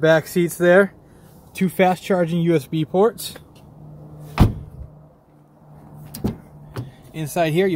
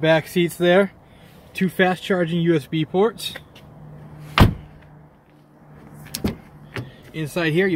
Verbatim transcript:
Back seats there, two fast charging U S B ports. Inside here, you